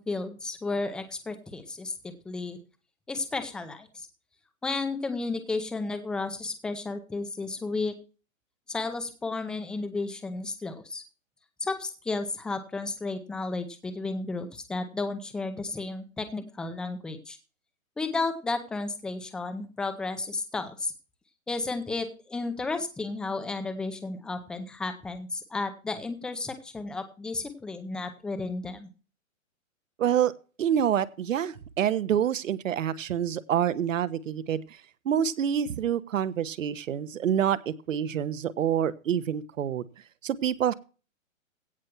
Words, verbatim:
fields where expertise is deeply specialized. When communication across specialties is weak, silos form and innovation slows. Soft skills help translate knowledge between groups that don't share the same technical language. Without that translation, progress stalls. Isn't it interesting how innovation often happens at the intersection of discipline, not within them? Well, you know what? Yeah. And those interactions are navigated mostly through conversations, not equations or even code. So people